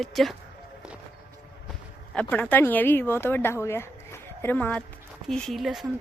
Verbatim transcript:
ਵਿੱਚ ਆਪਣਾ ਧਨੀਆ ਵੀ ਬਹੁਤ ਵੱਡਾ ਹੋ ਗਿਆ। ਰਮਾਤ ਹੀ ਸੀ ਲਸਣ